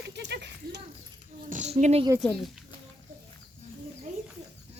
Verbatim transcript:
இங்கே நிற்க வச்சாரு.